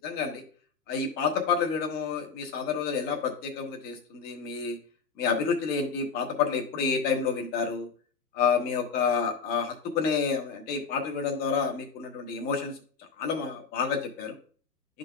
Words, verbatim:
నిజంగా అండి. ఆహ్, ఈ పాత పాటలు వినడము మీ సాధారణ రోజులు ఎలా ప్రత్యేకంగా చేస్తుంది? మీ మీ అభిరుచులేంటి? పాత పాటలు ఎప్పుడు ఏ టైంలో వింటారు? ఆహ్, మీ యొక్క ఆహ్, హత్తుకునే అంటే ఈ పాటలు వినడం ద్వారా మీకున్నటువంటి ఎమోషన్స్ చాలా మా బాగా చెప్పారు.